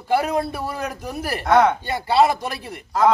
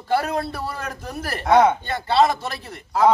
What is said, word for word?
கருவண்டு உருவெடுத்து வந்து என் காலை தொலைக்குது.